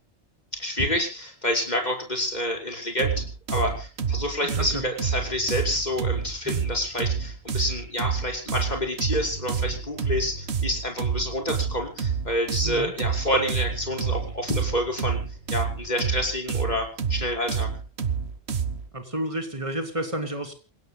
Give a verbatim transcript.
schwierig, weil ich merke auch, du bist äh, intelligent, aber versuch vielleicht ein bisschen mehr Zeit für dich selbst so ähm, zu finden, dass du vielleicht ein bisschen, ja, vielleicht manchmal meditierst oder vielleicht ein Buch liest, liest, einfach ein bisschen runterzukommen, weil diese, ja, vorliegenden Reaktionen sind auch oft eine Folge von, ja, einem sehr stressigen oder schnellen Alltag. Absolut richtig. Hätte ich jetzt besser nicht aus